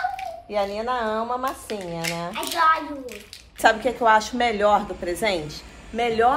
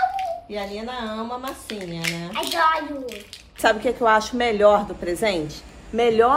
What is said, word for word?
E a Lina ama massinha, né? Adoro. Sabe o que, que eu acho melhor do presente? Melhor